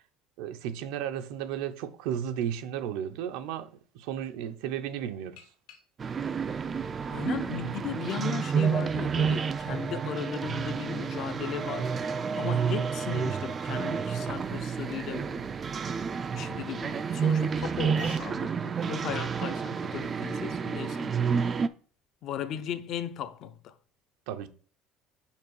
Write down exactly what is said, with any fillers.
Eee, seçimler arasında böyle çok hızlı değişimler oluyordu ama sonu eee, sebebini bilmiyoruz. İnan bir de bir yandan şey var, hani böyle kendi aralarında bir mücadele var ama hepsinin işte kendi kişisel hırslarıyla bir şeyleri sonuçta kamuoyu o hayatta varabileceğin en top nokta. Tabii.